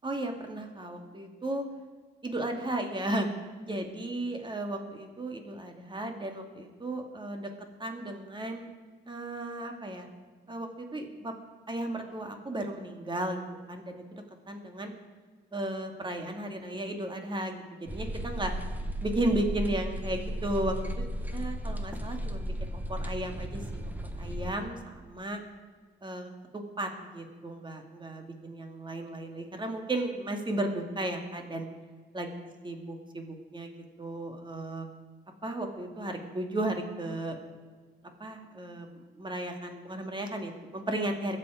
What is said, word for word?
Oh iya pernah Kak, waktu itu Idul Adha ya. Jadi, eee, waktu itu Idul Adha dan waktu itu, eee, deketan dengan, eee, apa ya, eee, waktu itu bap ayah mertua aku baru meninggal gitu kan dan itu deketan dengan, eee, perayaan hari raya Idul Adha gitu. Jadinya kita nggak bikin-bikin yang kayak gitu. Waktu itu kita kalau nggak salah cuma bikin opor ayam aja sih, opor ayam sama, eee, ketupat gitu, nggak nggak bikin yang lain-lain lagi karena mungkin masih berduka ya Kak, dan lagi sibuk-sibuknya gitu, eee, apa, waktu itu hari ketujuh, hari ke apa, eee, merayakan bukan merayakan ya, memperingati hari